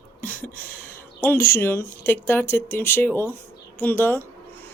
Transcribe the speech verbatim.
Onu düşünüyorum. Tek dert ettiğim şey o. Bunda